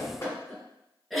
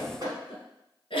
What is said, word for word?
(no speech)